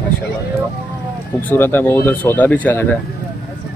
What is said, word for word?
माशाल्लाह खूबसूरत है। वो उधर सौदा भी चल रहा है।